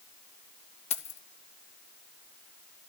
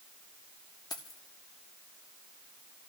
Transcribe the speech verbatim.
(no speech)